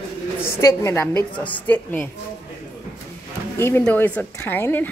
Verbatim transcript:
Stickman, a mix of Stickman. Even though it's a tiny